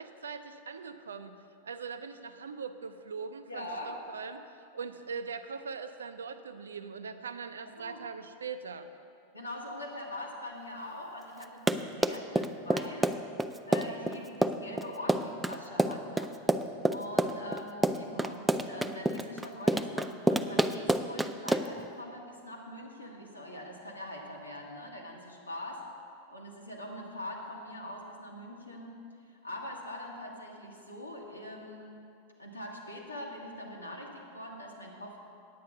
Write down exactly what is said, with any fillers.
rechtzeitig angekommen. Also, da bin ich nach Hamburg geflogen von Ja. Stockholm und, äh, der Koffer ist dann dort geblieben und der kam dann erst drei Tage später. Genau so ungefähr war es bei mir auch. Also, ich hatte Und es ist ja doch eine Fahrt von mir aus bis nach München. Aber es war dann tatsächlich so, ähm, 'n Tag später bin ich dann benachrichtigt worden, dass mein Koffer